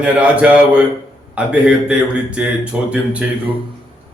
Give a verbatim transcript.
രാജാവ് അദ്ദേഹത്തെ വിളിച്ച് ചോദ്യം ചെയ്തു.